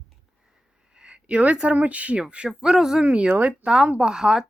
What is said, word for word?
І лицар мечів, щоб ви розуміли, там багато